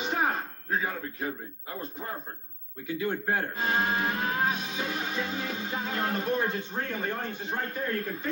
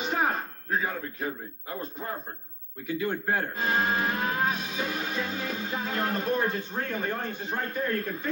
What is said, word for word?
Stop! You gotta be kidding me. That was perfect. We can do it better. On the boards, it's real. The audience is right there. You can feel